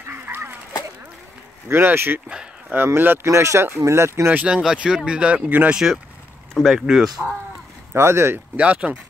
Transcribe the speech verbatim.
Güneş, millet güneşten millet güneşten kaçıyor. Biz de güneşi bekliyoruz. Hadi yatın.